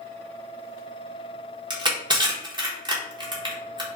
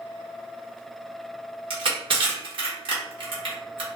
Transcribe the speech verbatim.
(no speech)